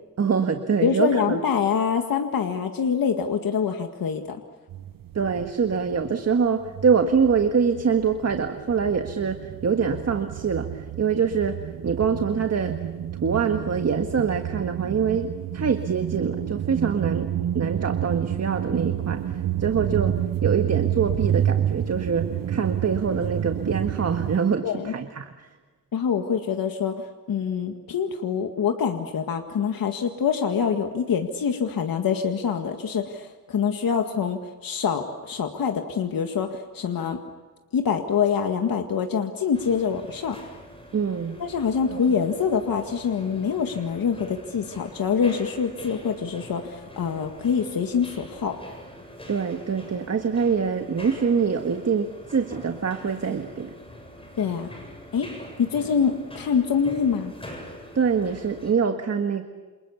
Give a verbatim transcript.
哦，对，比如说有可能。两百啊、三百啊这一类的，我觉得我还可以的。对，是的，有的时候对我拼过一个一千多块的，后来也是有点放弃了，因为就是你光从它的图案和颜色来看的话，因为太接近了，就非常难难找到你需要的那一块，最后就有一点作弊的感觉，就是看背后的那个编号，然后去排它。然后我会觉得说，嗯，拼图我感觉吧，可能还是多少要有一点技术含量在身上的，就是可能需要从少少块的拼，比如说什么一百多呀、两百多这样进阶着往上。嗯。但是好像涂颜色的话，其实我们没有什么任何的技巧，只要认识数字，或者是说，呃，可以随心所好。对对对，而且它也允许你有一定自己的发挥在里边。对啊，哎，你最近看综艺吗？对，你是你有看那